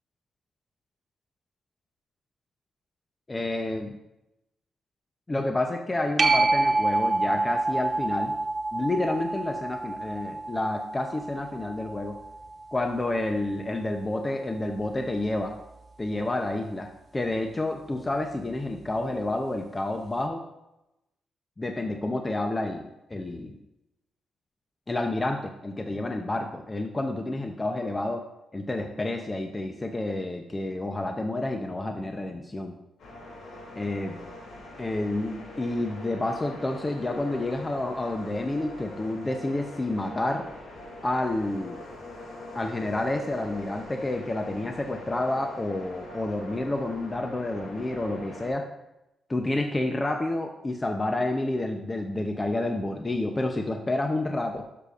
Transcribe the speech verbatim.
Eh, lo que pasa es que hay una parte en el juego, ya casi al final, literalmente en la escena final, eh, la casi escena final del juego, cuando el, el del bote, el del bote te lleva, te lleva a la isla. Que de hecho tú sabes si tienes el caos elevado o el caos bajo, depende cómo te habla el, el, el almirante, el que te lleva en el barco. Él, cuando tú tienes el caos elevado, él te desprecia y te dice que, que ojalá te mueras y que no vas a tener redención. Eh, eh, y de paso, entonces, ya cuando llegas a, a donde Emily, que tú decides si matar al, al general ese, al almirante que, que la tenía secuestrada, o, o dormirlo con un dardo de dormir o lo que sea, tú tienes que ir rápido y salvar a Emily del, del- de que caiga del bordillo. Pero si tú esperas un rato